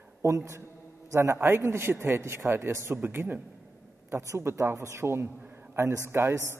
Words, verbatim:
Und seine eigentliche Tätigkeit erst zu beginnen, dazu bedarf es schon eines Geistes,